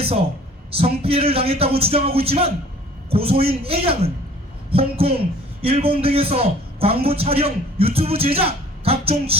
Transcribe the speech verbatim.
에서 성피해를 당했다고 주장하고 있지만 고소인 A양은 홍콩, 일본 등에서 광고 촬영, 유튜브 제작, 각종